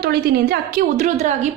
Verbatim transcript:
ತೊಳಿತೀನಿ ಅಂದರೆ ಅಕ್ಕಿ ಉದ್ರ ಉದ್ರಾಗಿ